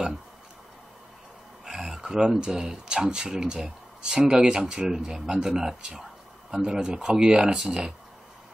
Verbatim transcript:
그런 이제 장치를 이제 생각의 장치를 이제 만들어 놨죠. 만들어 놨죠. 거기에 안에서 이제